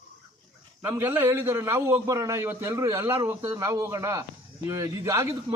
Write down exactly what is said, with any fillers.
ನಮಗೆಲ್ಲ ಹೇಳಿದ್ದಾರೆ ನಾವು ಹೋಗ್ಬರೋಣ, ಇವತ್ತು ಎಲ್ಲರೂ ಎಲ್ಲರೂ ಹೋಗ್ತಾ ಇದ್ದಾರೆ, ನಾವು ಹೋಗೋಣ, ಇದು ಆಗಿದ್ದಕ್ಕೆ